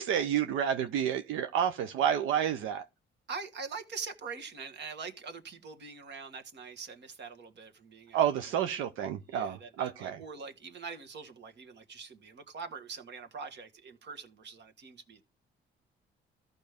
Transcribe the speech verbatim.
say you'd rather be at your office. Why why is that? I I like the separation, and and I like other people being around, that's nice. I miss that a little bit from being at Oh, the home. social thing. Yeah, Oh, that that like okay. or like even not even social, but like even like just to be able to collaborate with somebody on a project in person versus on a Teams meet.